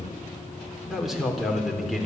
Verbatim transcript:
That was helped out at the beginning.